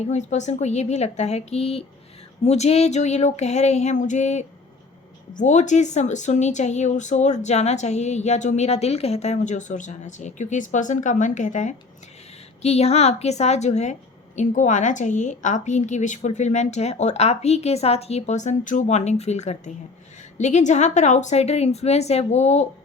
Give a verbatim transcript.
इस पर्सन को ये भी लगता है कि मुझे जो ये लोग कह रहे हैं मुझे वो चीज़ सुननी चाहिए, उस ओर जाना चाहिए, या जो मेरा दिल कहता है मुझे उस ओर जाना चाहिए। क्योंकि इस पर्सन का मन कहता है कि यहाँ आपके साथ जो है इनको आना चाहिए, आप ही इनकी विश फुलफिलमेंट है और आप ही के साथ ये पर्सन ट्रू बॉन्डिंग फील करते हैं। लेकिन जहाँ पर आउटसाइडर इन्फ्लुएंस है वो